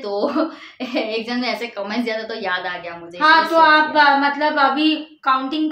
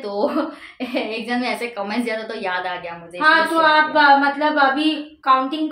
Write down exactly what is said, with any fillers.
तो एक जन ने ऐसे कमेंट्स दिया था तो याद आ गया मुझे। हाँ तो आप आ, मतलब अभी काउंटिंग